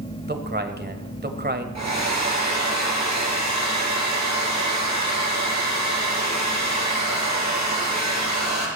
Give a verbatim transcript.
Don't cry again. Don't cry.